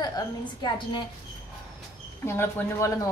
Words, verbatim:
means ക്യാറ്റിനെ ഞങ്ങൾ പൊന്നുപോലെ